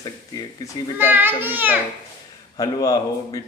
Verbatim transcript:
सकती है, किसी भी टाइप का मीठा हो, हलवा हो,